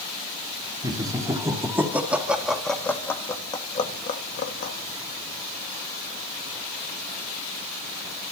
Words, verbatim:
(no speech)